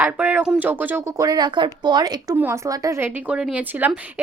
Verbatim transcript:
তারপর এরকম চৌকো চৌকো করে রাখার পর একটু মশলাটা রেডি করে নিয়েছিলাম।